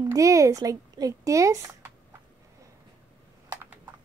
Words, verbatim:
this, like like this.